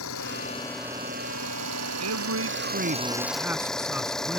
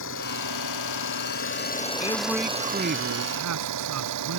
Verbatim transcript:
Every cradle asks us when